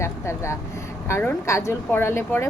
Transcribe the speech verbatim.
ডাক্তাররা, কারণ কাজল পড়ালে পরে